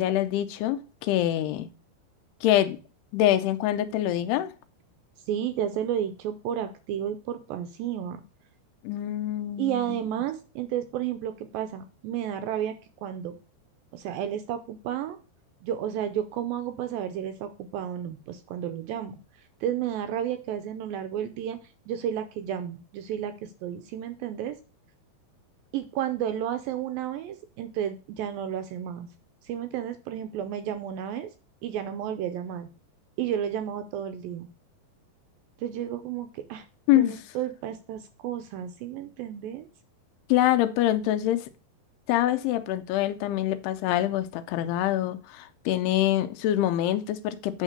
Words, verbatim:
¿Ya le has dicho que, que de vez en cuando te lo diga? Sí, ya se lo he dicho por activa y por pasiva. Y Mm, además, entonces, por ejemplo, ¿qué pasa? Me da rabia que cuando, o sea, él está ocupado, yo, o sea, yo cómo hago para saber si él está ocupado o no, pues cuando lo llamo. Entonces me da rabia que a veces a lo largo del día yo soy la que llamo, yo soy la que estoy, ¿sí me entendés? Y cuando él lo hace una vez, entonces ya no lo hace más. ¿Sí me entiendes? Por ejemplo, me llamó una vez y ya no me volvió a llamar. Y yo lo he llamado todo el día. Entonces yo digo como que, ah, yo no estoy para estas cosas, ¿sí me entendés? claro, pero entonces, ¿sabes si de pronto a él también le pasa algo? Está cargado, tiene sus momentos, porque